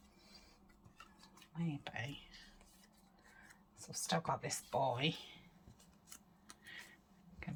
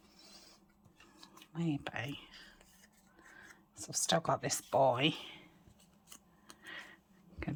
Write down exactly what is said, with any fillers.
Maybe. So I've still got this boy.